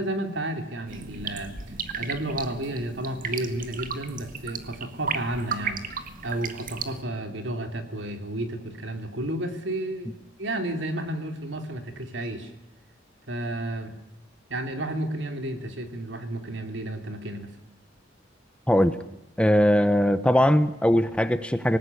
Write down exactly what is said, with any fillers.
زي ما انت عارف يعني آداب لغة عربية هي طبعا كلية جميلة جدا، بس كثقافة عامة يعني أو كثقافة بلغتك وهويتك والكلام ده كله، بس يعني زي ما احنا بنقول في مصر ما تاكلش عيش. ف يعني الواحد ممكن يعمل ايه؟ انت شايف ان الواحد ممكن يعمل ايه لو انت مكاني مثلا؟ هقول لك. آه طبعا اول حاجه تشيل حاجه